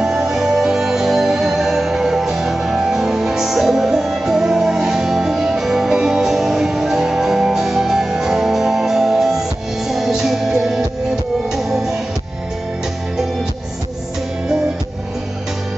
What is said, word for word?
(no speech)